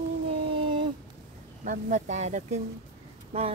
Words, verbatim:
ね。ママ太郎くん。